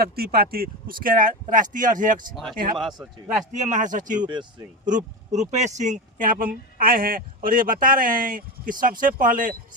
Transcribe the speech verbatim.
शक्ति पार्टी उसके रा, राष्ट्रीय अध्यक्ष राष्ट्रीय महासचिव रुपेश सिंह यहाँ पर आए हैं और ये बता रहे हैं कि सबसे पहले